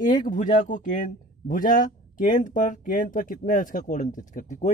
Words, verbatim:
एक भुजा को केंद्र भुजा केंद्र पर केंद्र पर कितने अंश का कोण अंकित करती है? कोई